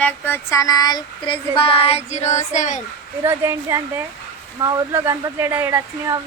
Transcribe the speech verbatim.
Back to channel crazy boy zero seven. ఈరోజు ఏంటి అంటే మా ఊర్లో గణపతి లేడ వచ్చినాయి